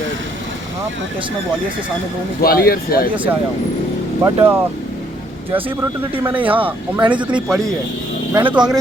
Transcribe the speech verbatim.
हाँ, प्रोटेस्ट में ग्वालियर से शामिल होने ग्वालियर से ग्वालियर से आया हूँ, बट जैसी ब्रूटलिटी मैंने यहाँ और मैंने जितनी पढ़ी है, मैंने तो अंग्रेज